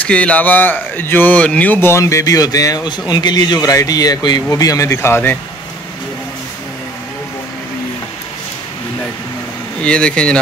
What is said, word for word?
इसके अलावा जो न्यू बॉर्न बेबी होते हैं उस उनके लिए जो वैरायटी है कोई वो भी हमें दिखा दें। ये देखें जनाब।